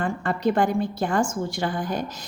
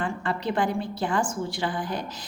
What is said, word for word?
आपके बारे में क्या सोच रहा है